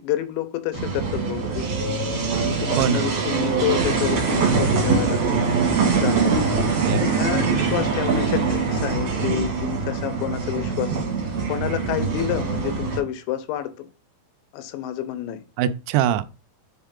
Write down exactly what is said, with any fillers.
गरीब लोकं तसे करतात बहुतेक. आणि हो तुम्हाला ना. त्यांना विश्वास ठेवण्याच्या टिप्स आहेत, की तुम्ही कसा कोणाचा विश्वास कोणाला काही दिलं म्हणजे तुमचा विश्वास वाढतो, असं माझं म्हणणं आहे. अच्छा.